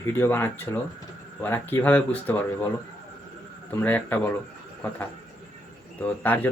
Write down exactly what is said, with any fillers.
Video বানাচ্ছিল, ওরা কীভাবে বুঝতে পারবে বলো? তোমরা একটা বলো কথা। তো তার জন্য